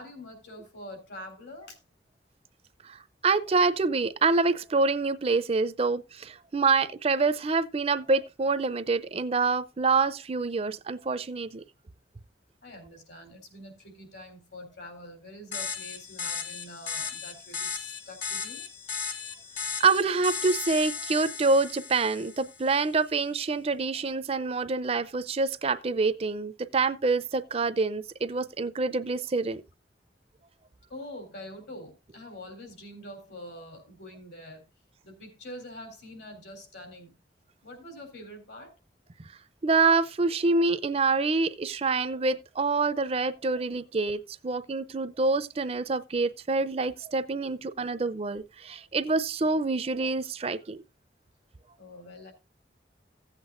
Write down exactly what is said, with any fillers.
Are you much of a traveler? I try to be. I love exploring new places, though my travels have been a bit more limited in the last few years, unfortunately. I understand. It's been a tricky time for travel. Where is a place you have been uh, that really stuck with you? I would have to say Kyoto, Japan. The blend of ancient traditions and modern life was just captivating. The temples, the gardens, it was incredibly serene. Oh, Kyoto. I have always dreamed of uh, going there. The pictures I have seen are just stunning. What was your favorite part? The Fushimi Inari shrine with all the red torii gates, walking through those tunnels of gates felt like stepping into another world. It was so visually striking. Oh, well,